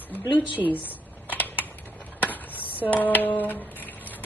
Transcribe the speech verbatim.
blue cheese. So